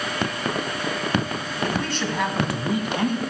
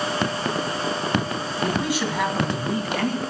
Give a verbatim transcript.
If we should happen to meet anyone